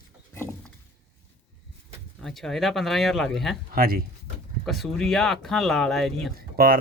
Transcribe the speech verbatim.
ਅੱਛਾ ਇਹਦਾ ਪੰਦਰਾਂ ਹਜ਼ਾਰ ਲੱਗੇ ਹੈ ਹਾਂਜੀ ਕਸੂਰੀ ਆ ਅੱਖਾਂ ਲਾਲ ਆ ਇਹਦੀਆਂ